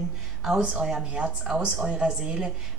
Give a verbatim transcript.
aus eurem Herz, aus eurer Seele